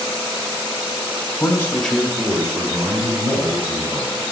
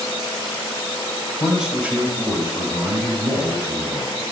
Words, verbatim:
Points which move forward for a variety of roles in the game.